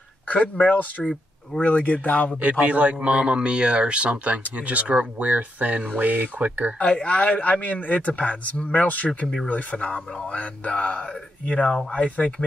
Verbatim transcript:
Could Meryl Streep really get down with the It'd be like movie? Mamma Mia or something. You'd yeah. just grow wear thin way quicker. I, I I mean, it depends. Meryl Streep can be really phenomenal. And, uh, you know, I think